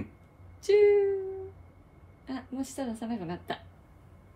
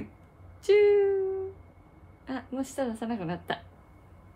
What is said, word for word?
チュー。あ、もう舌出さなくなった。